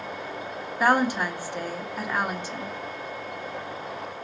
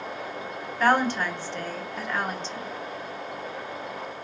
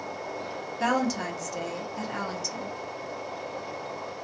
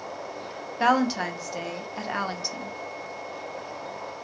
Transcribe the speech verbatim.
Valentine's Day at Allington.